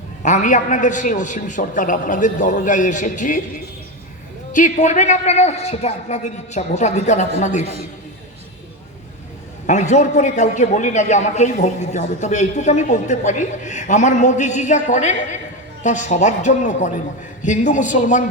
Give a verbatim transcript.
আমি আপনাদের সেই অসীম সরকার আপনাদের দরজায় এসেছি। কি করবেন আপনারা সেটা আপনাদের ইচ্ছা, ভোটাধিকার আপনাদের। আমি জোর করে কাউকে বলি না যে আমাকেই ভোট দিতে হবে, তবে এইটুকু আমি বলতে পারি আমার মোদিজি যা করেন তা সবার জন্য করেন, হিন্দু মুসলমান